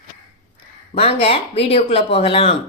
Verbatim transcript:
வாங்க வீடியோக்குள்ளே போகலாம்.